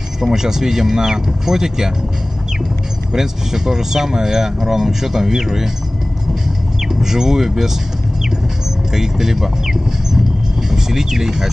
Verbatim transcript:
что мы сейчас видим на фотике, в принципе, все то же самое я ровным счетом вижу и вживую без каких-то либо усилителей.